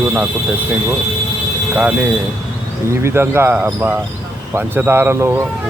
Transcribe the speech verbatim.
నాకు టెస్టింగ్. కానీ ఈ విధంగా పంచదారలో